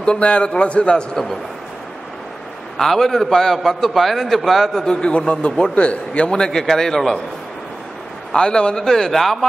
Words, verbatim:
നേരെ തുളസിദാസിட்ட പോകാം. അവരൊരു പ പത്ത് പതിനഞ്ച് പ്രായത്തെ തൂക്കി കൊണ്ടുവന്ന് പോട്ട് യമുനയ്ക്ക് കരയിലുള്ളത്. அதில் வந்துட்டு ராமா